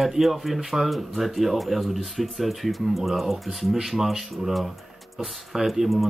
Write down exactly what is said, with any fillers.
Seid ihr auf jeden Fall? Seid ihr auch eher so die Street-Style-Typen oder auch ein bisschen Mischmasch oder was feiert ihr momentan?